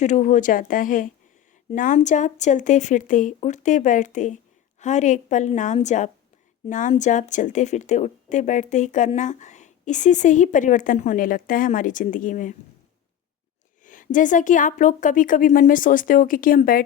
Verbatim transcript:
शुरू हो जाता है। नाम जाप चलते फिरते उठते बैठते हर एक पल नाम जाप नाम जाप चलते फिरते उठते बैठते ही करना, इसी से ही परिवर्तन होने लगता है हमारी ज़िंदगी में। जैसा कि आप लोग कभी कभी मन में सोचते हो कि, कि हम बैठ